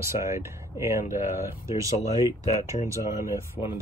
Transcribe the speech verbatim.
side, and uh, there's a light that turns on if one of